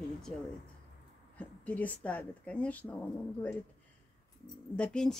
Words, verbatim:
переделает, переставит. Конечно, он, он говорит, до пенсии